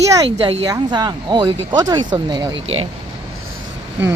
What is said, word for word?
이야 이제 이게 항상 어 이게 꺼져 있었네요 이게.